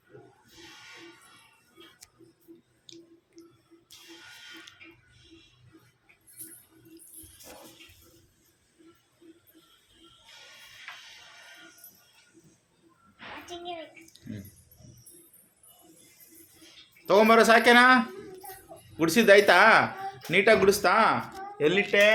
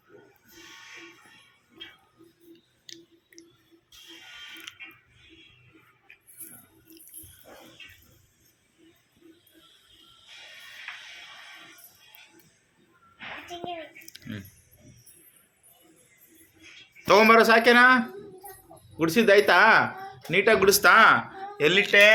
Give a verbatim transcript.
ತೊಗೊಂಬರೋ ಸಾಕೇನಾ? ಗುಡಿಸಿದ್ದಾಯ್ತಾ? ನೀಟಾಗಿ ಗುಡಿಸ್ತಾ? ಎಲ್ಲಿಟ್ಟೆ?